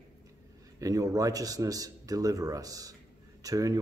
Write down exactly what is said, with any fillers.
In your righteousness, deliver us. Turn your